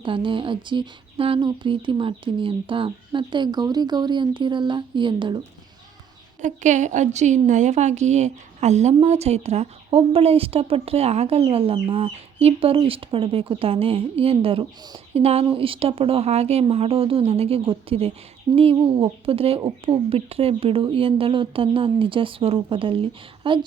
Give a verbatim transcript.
ತಾನೆ ಅಜ್ಜಿ, ನಾನು ಪ್ರೀತಿ ಮಾಡ್ತೀನಿ ಅಂತ. ಮತ್ತೆ ಗೌರಿ ಗೌರಿ ಅಂತೀರಲ್ಲ ಎಂದಳು. ಅದಕ್ಕೆ ಅಜ್ಜಿ ನಯವಾಗಿಯೇ, ಅಲ್ಲಮ್ಮ ಚೈತ್ರ, ಒಬ್ಬಳೇ ಇಷ್ಟಪಟ್ಟರೆ ಆಗಲ್ವಲ್ಲಮ್ಮ, ಇಬ್ಬರು ಇಷ್ಟಪಡಬೇಕು ತಾನೆ ಎಂದರು. ನಾನು ಇಷ್ಟಪಡೋ ಹಾಗೆ ಮಾಡೋದು ನನಗೆ ಗೊತ್ತಿದೆ, ನೀವು ಒಪ್ಪಿದ್ರೆ ಒಪ್ಪು, ಬಿಟ್ಟರೆ ಬಿಡು ಎಂದಳು ತನ್ನ ನಿಜ ಸ್ವರೂಪದಲ್ಲಿ. ಅಜ್ಜಿ